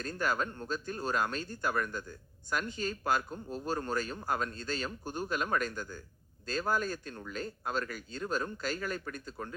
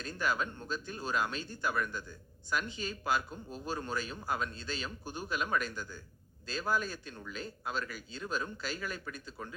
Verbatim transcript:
தெரிந்த அவன் முகத்தில் ஒரு அமைதி தவழ்ந்தது. சன்ஹியை பார்க்கும் ஒவ்வொரு முறையும் அவன் இதயம் குதூகலம் அடைந்தது. தேவாலயத்தின் உள்ளே அவர்கள் இருவரும் கைகளை பிடித்து கொண்டு